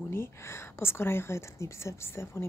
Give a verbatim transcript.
باسكو راهي غيظتني بزاف بزاف وني